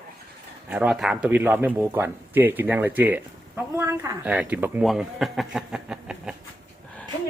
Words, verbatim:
รอถามตะวินรอแม่หมูก่อนเจ๊กินยังเลยเจ๊บักม่วงค่ะเออกินบักม่วง